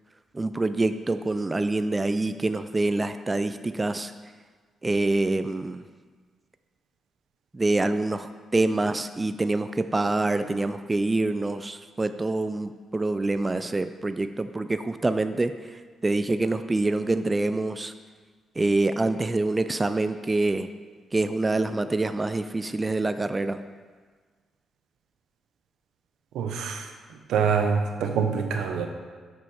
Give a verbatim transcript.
un proyecto con alguien de ahí que nos dé las estadísticas eh, de algunos temas y teníamos que pagar, teníamos que irnos. Fue todo un problema ese proyecto porque justamente te dije que nos pidieron que entreguemos eh, antes de un examen que, que es una de las materias más difíciles de la carrera. Uf, está, está complicado ya.